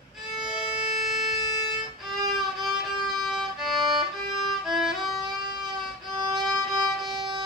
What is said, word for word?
(no speech)